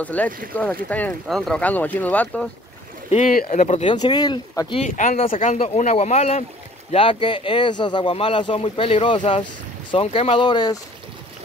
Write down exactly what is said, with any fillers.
Los eléctricos, aquí están, están trabajando machinos vatos. Y de protección civil, aquí anda sacando una guamala, ya que esas aguamalas son muy peligrosas, son quemadores.